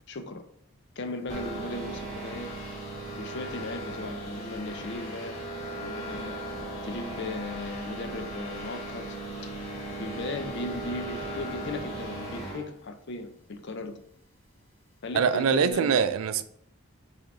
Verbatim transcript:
شكرا. كمل بقى الأغنية الموسيقية وشوية العيال بتوع الناشئين بقى، تجيب مدرب مؤقت، بيبقى بيدي بيديلك الجو، بينهيك حرفيا بالقرار ده. خليك انا انا لقيت ان ان